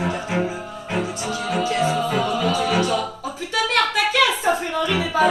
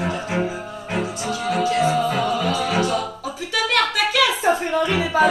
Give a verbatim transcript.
Oh putain merde, ta caisse! Ça fait Ferrari n'est pas